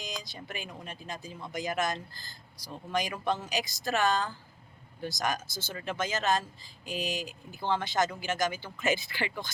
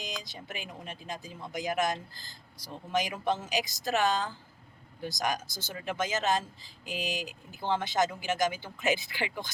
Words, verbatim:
Siyempre, inuuna din natin yung mga bayaran. So, kung mayroon pang extra doon sa susunod na bayaran, eh, hindi ko nga masyadong ginagamit yung credit card ko kasi